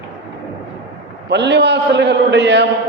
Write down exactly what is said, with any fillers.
பள்ளிவாசல்களுடைய